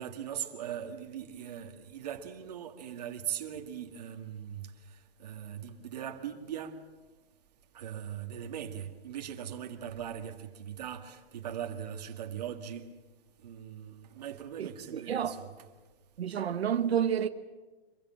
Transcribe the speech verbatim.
latino, uh, di, uh, il latino e la lezione di, um, uh, di, della Bibbia uh, delle medie, invece casomai di parlare di affettività, di parlare della società di oggi. Mm, ma il problema è che sempre io, diciamo, non toglierei